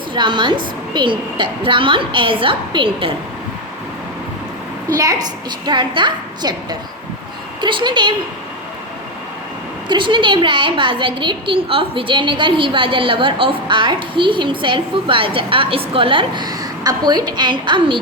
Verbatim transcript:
Raman's painter. Raman as a painter. Let's start the chapter. Krishnadev Krishnadev Rai was a great king of Vijayanagar. He was a lover of art. He himself was a scholar, a poet and a musician.